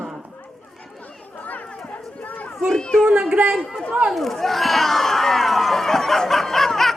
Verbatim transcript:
Фортуна Гранд Патролюс!